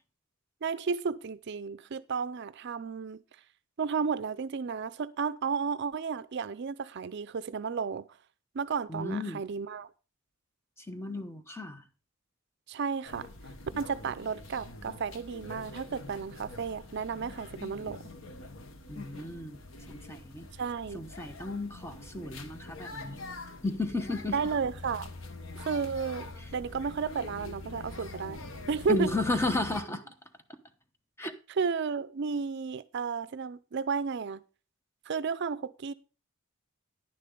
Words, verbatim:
ได้ที่สุดจริงๆ คือตองอะทำรองเท้าหมดแล้วจริงๆนะส่วนอ๋ออ๋ออ๋ออย่างอย่างที่จะขายดีคือซินนามอนโรลเมื่อก่อนตอืองอะมขายดีมาก ชินวาโนค่ะใช่ค่ะ มันจะตัดรสกับกาแฟได้ดีมาก ถ้าเกิดไปร้านคาเฟ่อะแนะนำให้ขายซินนามอนโรลอืมสงสัยใช่ สงสัยต้องขอสูตรแล้วมั้งคะแบบนี้ ได้เลยค่ะ คือเดี๋ยวนี้ก็ไม่ค่อยได้เปิดร้านแล้วเนาะเพราะฉะนั้นเอาส่วนไปได้ คือมีเอ่อซินนามเรียกว่ายังไงอะคือด้วยความคุกกี้